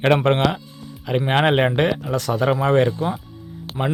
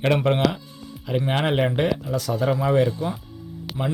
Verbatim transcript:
இடம் பாருங்கள், அருமையான லேண்டு, நல்லா சதுரமாகவே இருக்கும். மண்